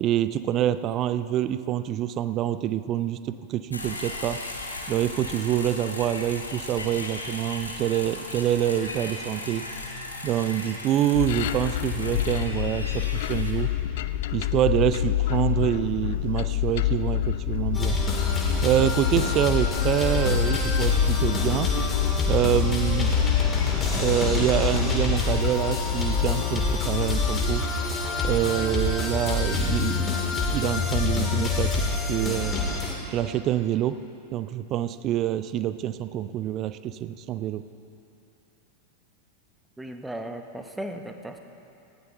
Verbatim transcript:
Et tu connais les parents, ils veulent, ils font toujours semblant au téléphone juste pour que tu ne t'inquiètes pas. Donc, il faut toujours les avoir à l'œil pour savoir exactement quel est, quel est leur état de santé. Donc, du coup, je pense que je vais faire un voyage ce prochain jour, histoire de les surprendre et de m'assurer qu'ils vont effectivement bien. Euh, côté sœur et frère, euh, ils se portent plutôt bien. Euh, euh, y, a, y a mon cadet là qui, qui est en train de préparer un concours. Euh, là, il, il est en train de, de me faire que euh, je l'achète un vélo. Donc, je pense que euh, s'il obtient son concours, je vais l'acheter son, son vélo. Oui, bah, parfait, bah, parfait.